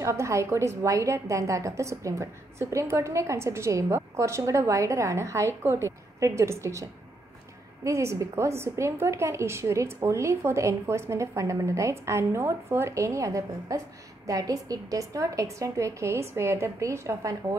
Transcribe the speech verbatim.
of the High Court is wider than that of the Supreme Court. Supreme Court ne consider cheyumbo korchum kuda wider aanu High Court writ jurisdiction. This is because the Supreme Court can issue writs only for the enforcement of fundamental rights and not for any other purpose. That is, it does not extend to a case where the breach of an order